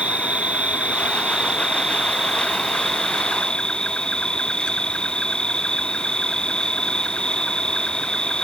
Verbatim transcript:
(no speech)